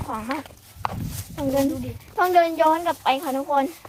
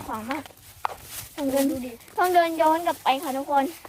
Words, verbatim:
ขวางมากต้องเดินต้องเดินย้อนกลับไปค่ะทุกคน